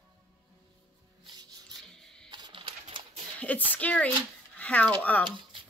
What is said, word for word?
It's scary how um,